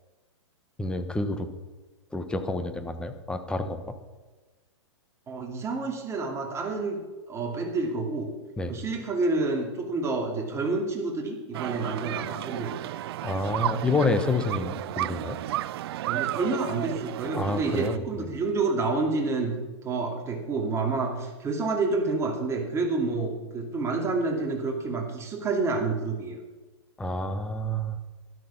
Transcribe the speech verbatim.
있는 그 그룹으로 기억하고 있는데 맞나요? 아, 다른 건가? 어, 이상원 씨는 아마 다른 어, 밴드일 거고 어, 네. 실리카겔은 조금 더 이제 젊은 친구들이 이번에 만든 아마 밴드일 거예요. 아, 이번에 새로 생긴 그룹인가요? 어, 얼마 안 됐을 거예요. 아, 근데 이제 그래요? 조금 더 네. 대중적으로 나온 지는 더 됐고, 뭐 아마 결성한 지는 좀 된 것 같은데, 그래도 뭐, 그 좀 많은 사람들한테는 그렇게 막 익숙하지는 않은 그룹이에요. 아.